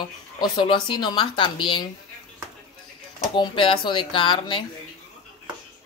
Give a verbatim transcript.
o solo así nomás también, o con un pedazo de carne.